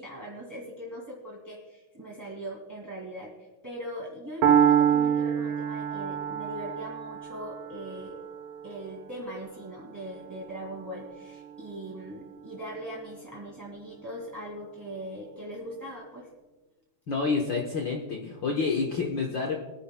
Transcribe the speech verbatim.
no sé, así que no sé por qué me salió en realidad. Pero yo imagino que tenía que ver con el tema de que me divertía mucho eh, el tema en sí, ¿no? De, de Dragon Ball. Y, y darle a mis, a mis amiguitos algo que, que les gustaba, pues. No, y está excelente. Oye, y que me está